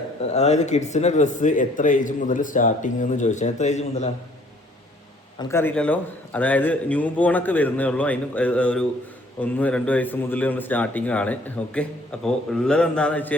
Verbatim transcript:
അതായത് കിഡ്സിൻ്റെ ഡ്രസ്സ് എത്ര ഏജ് മുതൽ സ്റ്റാർട്ടിങ് എന്ന് ചോദിച്ചാൽ എത്ര ഏജ് മുതലാണ് നമുക്കറിയില്ലല്ലോ. അതായത് ന്യൂ ബോണൊക്കെ വരുന്നേ ഉള്ളൂ, അതിന് ഒരു ഒന്ന് രണ്ട് വയസ്സ് മുതൽ സ്റ്റാർട്ടിങ് ആണ്. ഓക്കെ, അപ്പോൾ ഉള്ളത് എന്താണെന്ന് വെച്ചാൽ